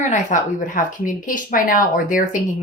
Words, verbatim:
and I thought we would have communication by now, or they're thinking